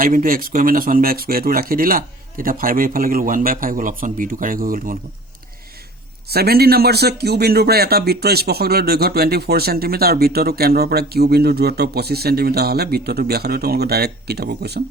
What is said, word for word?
five into x square minus one by x square to rakhi dila teta five by phale gel one by five hol option b to correct ho gel tomolko seventeen number se q bindu pra eta bitto spokhogler doigho twenty-four centimeter ar bitto to kendror pra q bindu durotto twenty-five centimeter hole bitto to biakharo tomolko direct kitabor question